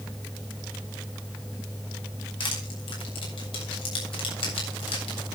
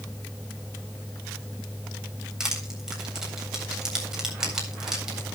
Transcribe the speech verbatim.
(no speech)